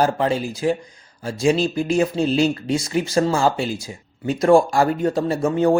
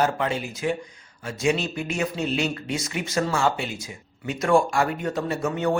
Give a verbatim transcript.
બહાર પાડેલી છે, જેની પીડીએફની લિંક ડિસ્ક્રિપ્શનમાં આપેલી છે. મિત્રો, આ વિડીયો તમને ગમ્યો હોય